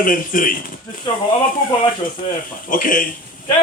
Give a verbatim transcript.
three. Okay.